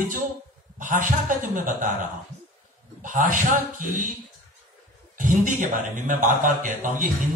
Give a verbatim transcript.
जो भाषा का जो मैं बता रहा हूं, भाषा की हिंदी के बारे में मैं बार बार कहता हूं, ये हिंदी